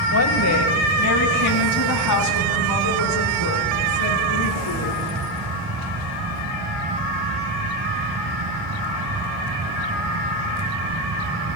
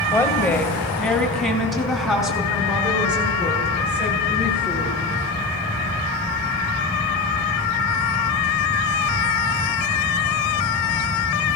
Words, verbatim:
One day, Mary came into the house where her mother was at work and said gleefully,